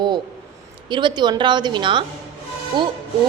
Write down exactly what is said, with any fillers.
ஓ. இருபத்தி ஒன்றாவது வினா உ